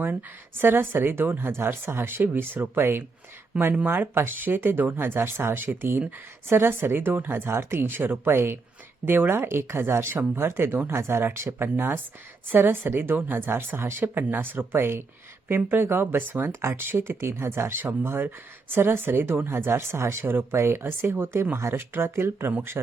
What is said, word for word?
सरासरी दोन हजार सहाशे वीस रुपये, मनमाड पाचशे ते दोन हजार सहाशे तीन, सरासरी दोन हजार तीनशे रुपये, देवळा एक हजार शंभर ते दोन हजार आठशे पन्नास, सरासरी दोन हजार सहाशे पन्नास रुपये, पिंपळगाव बसवंत आठशे ते तीन हजार शंभर, सरासरी दोन हजार सहाशे रुपये असे होते महाराष्ट्रातील प्रमुख